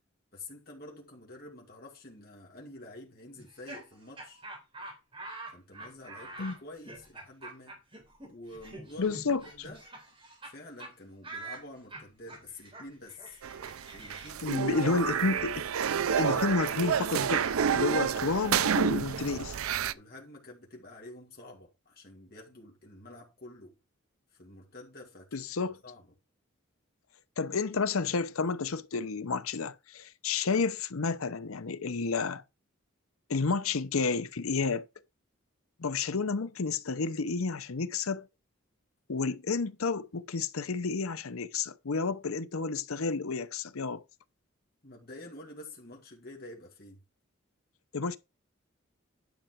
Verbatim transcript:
بس انت برضو كمدرب ما تعرفش ان انهي لعيب هينزل فايق في الماتش، فانت موزع لعيبتك كويس لحد ما. وموضوع بالظبط ده فعلا كانوا بيلعبوا على المرتدات بس الاثنين بس الاثنين اللي هو الاثنين الاثنين مهاجمين فقط اللي هو سكرام وتنيس، والهجمه كانت بتبقى عليهم صعبه عشان بياخدوا الملعب كله في المرتده، فكانت بالظبط. صعبه. طب انت مثلا شايف، طب ما انت شفت الماتش ده، شايف مثلا يعني الماتش الجاي في الاياب برشلونه ممكن يستغل ايه عشان يكسب، والانتر ممكن يستغل ايه عشان يكسب؟ ويا رب الانتر هو اللي يستغل ويكسب يا رب. مبدئيا قول لي بس الماتش الجاي ده يبقى فين؟ الماتش